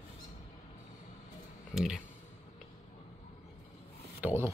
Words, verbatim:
Miren. Todo.